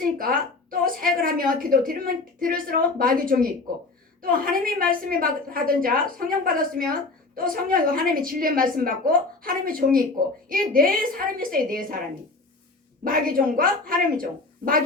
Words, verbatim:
그러니까 또 사역을 하며 기도 들으면 들을수록 마귀 종이 있고, 또 하나님의 말씀을 받은 자 성령 받았으면 또 성령 하나님의 진리의 말씀 받고 하나님의 종이 있고, 이 네 사람이 있어요. 네 사람이 마귀 종과 하나님의 종. 마귀